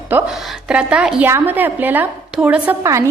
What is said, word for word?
शकतो. तर आता यामध्ये आपल्याला थोडंसं पाणी